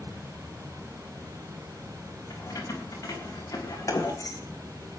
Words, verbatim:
(no speech)